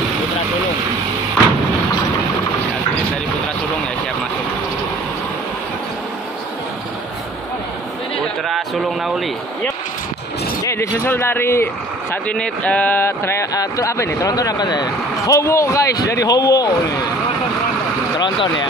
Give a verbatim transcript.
Putra Sulung. Ini dari Putra Sulung ya, siap masuk. Putra Sulung Nauli. Yep. Oke, disusul dari satu unit uh, uh, apa ini? Tronton apa ya? Howo guys, dari Howo. Tronton ya.